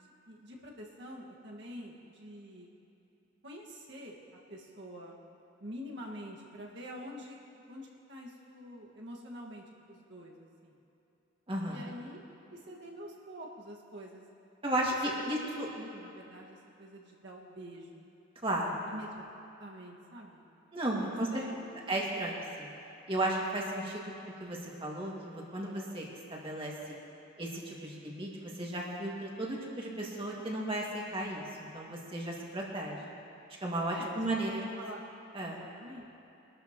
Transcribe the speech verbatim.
de proteção e também de conhecer a pessoa minimamente, para ver aonde onde está isso emocionalmente para os dois, assim. E Aham. aí, ir cedendo aos poucos as coisas. Eu acho que Essa coisa de isso na verdade, essa coisa de dar o beijo claro. imediatamente, sabe? Não, com cer é estranho sim. Eu acho que faz sentido com o que você falou, que vo quando você estabelece esse tipo de limite, você já filtra todo tipo de pessoa que não vai aceitar isso, então você já se protege. Acho que é uma É, ótima você maneira pode de você falar é. exatamente.